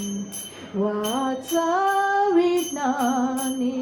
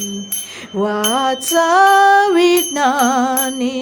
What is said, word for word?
वाचावीत ज्ञानी